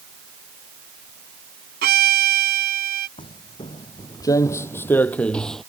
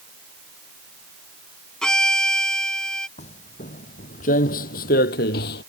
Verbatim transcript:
Jen's staircase.